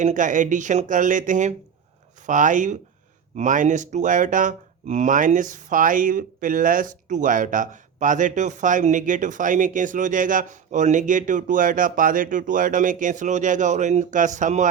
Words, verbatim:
इनका एडिशन कर लेते हैं। Five minus two iota minus five plus two iota, positive five negative five में कैंसिल हो जाएगा और negative to iota positive to iota में कैंसिल हो जाएगा और इनका सम